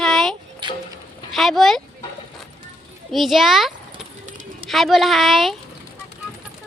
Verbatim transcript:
हाय हाय बोल विजया, हाय बोल हाय.